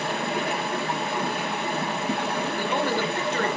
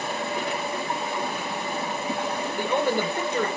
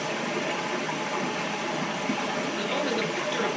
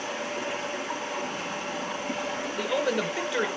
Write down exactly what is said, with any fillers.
The, oh, and the picture